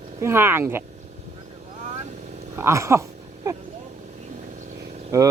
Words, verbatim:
คือห่างแค่อ้าว